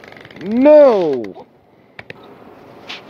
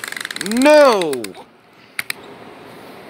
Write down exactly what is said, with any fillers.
No!